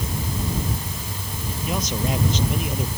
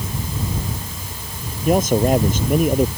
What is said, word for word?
He also ravaged many other